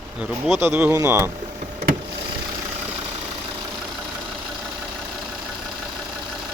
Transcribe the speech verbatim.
Робота двигуна.